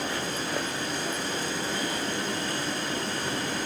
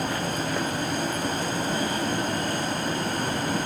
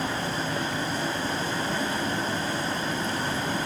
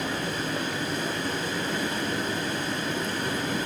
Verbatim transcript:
(no speech)